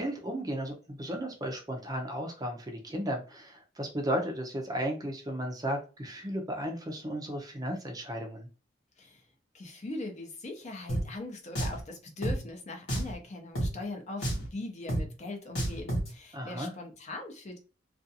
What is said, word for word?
Geld umgehen, also besonders bei spontanen Ausgaben für die Kinder. Was bedeutet das jetzt eigentlich, wenn man sagt, Gefühle beeinflussen unsere Finanzentscheidungen? Gefühle wie Sicherheit, Angst oder auch das Bedürfnis nach Anerkennung steuern oft, wie wir mit Geld umgehen. Wer Aha, spontan für